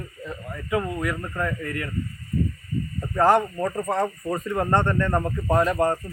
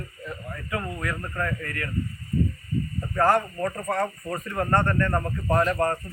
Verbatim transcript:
ഏറ്റവും ഉയർന്നിക്കുന്ന ഏരിയയാണ്. ആ മോട്ടോർ ആ ഫോഴ്സിൽ വന്നാൽ തന്നെ നമുക്ക് പല ഭാഗത്തും